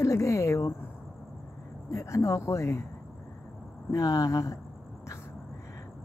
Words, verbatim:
Talaga eh, oh. Ano ako eh, na